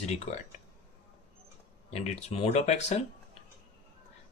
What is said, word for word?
is required, and its mode of action,